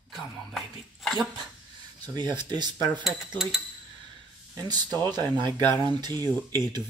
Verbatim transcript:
Come on, baby. Yep. So we have this perfectly installed, and I guarantee you it